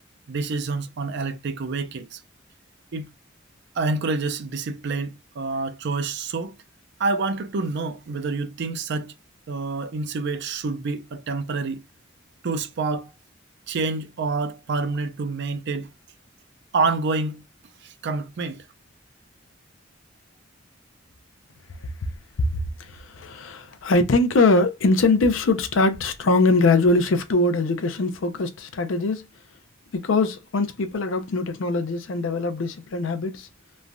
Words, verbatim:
decisions on electric vehicles. It encourages disciplined uh, choice. So, I wanted to know whether you think such uh, incentives should be a temporary to spark change or permanent to maintain ongoing commitment. I think uh, incentives should start strong and gradually shift toward education focused strategies because once people adopt new technologies and develop disciplined habits,